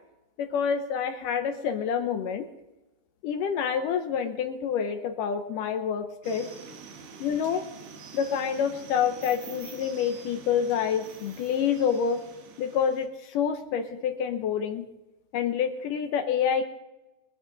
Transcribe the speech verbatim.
because I had a similar moment. Even I was venting to it about my work stress. You know, the kind of stuff that usually make people's eyes glaze over because it's so specific and boring. And literally the A I